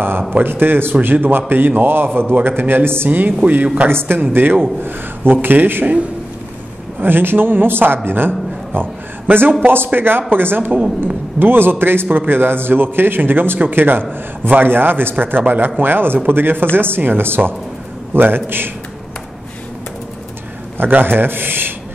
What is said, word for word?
Ah, pode ter surgido uma A P I nova do H T M L cinco e o cara estendeu location, a gente não, não sabe, né? Então, mas eu posso pegar, por exemplo, duas ou três propriedades de location, digamos que eu queira variáveis para trabalhar com elas, eu poderia fazer assim, olha só, let href